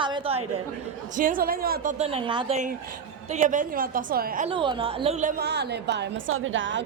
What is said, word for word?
ပဲသွားရတယ်ဂျင်းဆိုလည်းညီမတော့တဲ့ငါးသိန်းတကယ်ပဲညီမတော့ဆော့ရင်အဲ့လိုပေါ့နော်အလုပ်လည်းမအားလည်းပါတယ်မဆော့ဖြစ်တာ